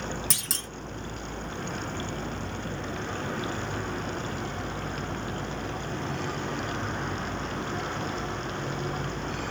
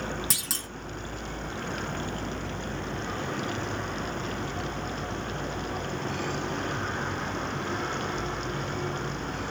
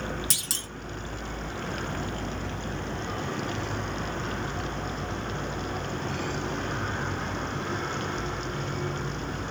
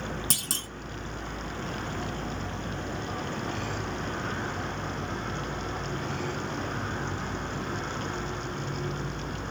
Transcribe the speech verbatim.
(no speech)